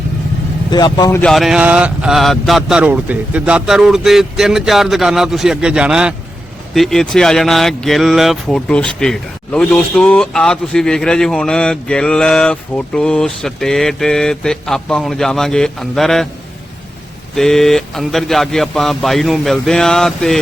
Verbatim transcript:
ਤੇ ਆਪਾਂ ਹੁਣ ਜਾ ਰਹੇ ਹਾਂ ਦਾਤਾ ਰੋਡ ਤੇ ਤੇ ਦਾਤਾ ਰੋਡ ਤੇ ਤਿੰਨ ਚਾਰ ਦੁਕਾਨਾਂ ਤੁਸੀਂ ਅੱਗੇ ਜਾਣਾ ਤੇ ਇੱਥੇ ਆ ਜਾਣਾ ਗਿੱਲ ਫੋਟੋ ਸਟੇਟ। ਲਓ ਦੋਸਤੋ, ਆ ਤੁਸੀਂ ਵੇਖ ਰਹੇ ਜੀ ਹੁਣ ਗਿੱਲ ਫੋਟੋ ਸਟੇਟ ਤੇ ਆਪਾਂ ਹੁਣ ਜਾਵਾਂਗੇ ਅੰਦਰ ਤੇ ਅੰਦਰ ਜਾ ਕੇ ਆਪਾਂ ਬਾਈ ਨੂੰ ਮਿਲਦੇ ਆ ਤੇ